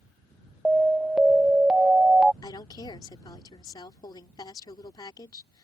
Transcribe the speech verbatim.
I don't care, said Polly to herself, holding fast her little package.